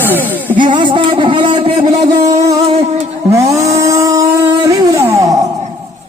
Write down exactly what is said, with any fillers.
গৃহস্থ